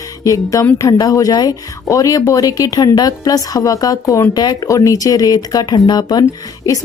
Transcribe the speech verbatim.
ये एकदम ठंडा हो जाए और ये बोरे की ठंडक प्लस हवा का कांटेक्ट और नीचे रेत का ठंडापन इस